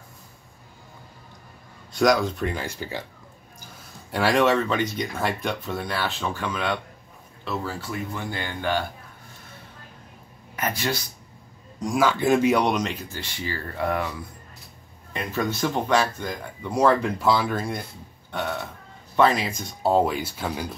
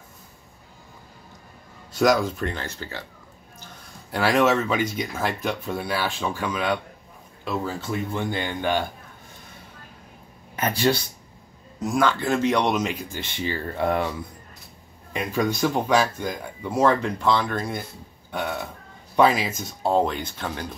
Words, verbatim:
So that was a pretty nice pickup. And I know everybody's getting hyped up for the National coming up over in Cleveland, and uh, I just not going to be able to make it this year. Um, and for the simple fact that the more I've been pondering it, uh, finances always come into